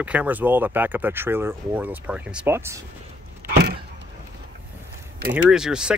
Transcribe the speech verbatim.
camera as well to back up that trailer or those parking spots. And here is your second